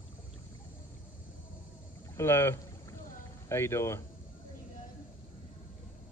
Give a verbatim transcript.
Hello. How you doing?